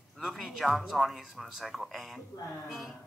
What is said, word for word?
Luffy jumps on his motorcycle and beep.